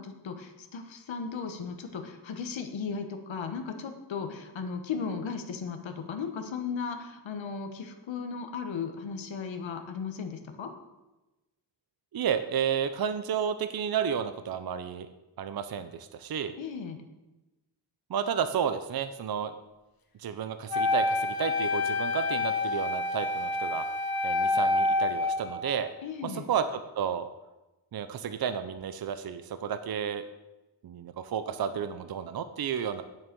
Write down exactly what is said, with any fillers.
ちょっとスタッフさん同士のちょっと激しい言い合いとか、なんかちょっとあの気分を害してしまったとか、なんかそんなあの起伏のある話し合いはありませんでしたか？いえ、ええ、感情的になるようなことはあまりありませんでしたし、ええ。まあ、ただそうですね、その、自分が稼ぎたい稼ぎたいっていうこう自分勝手になってるようなタイプの人が、え、に、さんにんいたりはしたので、えま、そこえ。はちょっと、ね、稼ぎたいのはみんな一緒だし、そこだけになんかフォーカス当てるのもどうなのっていうような